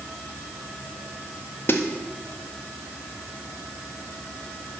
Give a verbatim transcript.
(no speech)